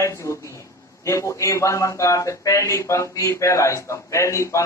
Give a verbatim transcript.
होती है। देखो ए वन वन का अर्थ पहली पंक्ति पहला स्तंभ, पहली पंक्ति